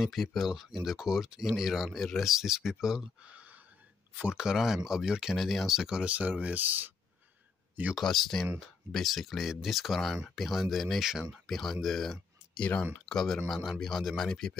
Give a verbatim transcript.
people in the court in Iran arrest these people for crime of your Canadian Secret Service. You casting basically this crime behind the nation, behind the Iran government, and behind the many people